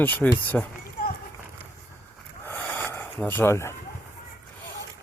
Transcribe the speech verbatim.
Зменшується, на жаль.